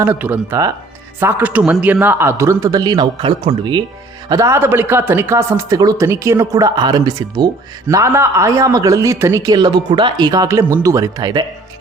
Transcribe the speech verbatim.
ದುರಂತ. ಸಾಕಷ್ಟು ಮಂದಿಯನ್ನು ಆ ದುರಂತದಲ್ಲಿ ನಾವು ಕಳ್ಕೊಂಡ್ವಿ. ಅದಾದ ಬಳಿಕ ತನಿಖಾ ಸಂಸ್ಥೆಗಳು ತನಿಖೆಯನ್ನು ಕೂಡ ಆರಂಭಿಸಿದ್ವು. ನಾನಾ ಆಯಾಮಗಳಲ್ಲಿ ತನಿಖೆ ಎಲ್ಲವೂ ಕೂಡ ಈಗಾಗಲೇ ಮುಂದುವರಿತಾ ಇದೆ.